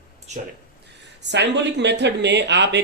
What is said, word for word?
चले, symbolic method में आप एक